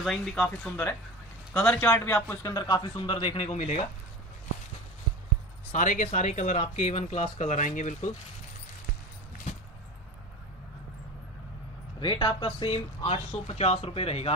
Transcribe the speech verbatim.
Design भी काफी सुंदर है, कलर चार्ट भी आपको इसके अंदर काफी सुंदर देखने को मिलेगा। सारे के सारे कलर आपके ए वन क्लास कलर आएंगे बिल्कुल। रेट आपका सेम आठ सौ पचास रुपए रहेगा।